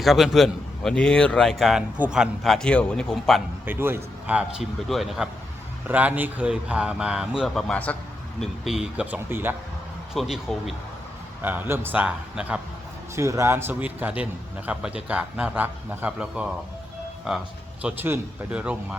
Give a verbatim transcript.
ครับเพื่อนๆวันนี้รายการผู้พันพาเที่ยววันนี้ผมปั่นไปด้วยพาชิมไปด้วยนะครับร้านนี้เคยพามาเมื่อประมาณสักหนึ่งปีเกือบสองปีแล้วช่วงที่โควิดเริ่มซานะครับชื่อร้านสวีทการ์เด้นนะครับบรรยากาศน่ารักนะครับแล้วก็สดชื่นไปด้วยร่มไม้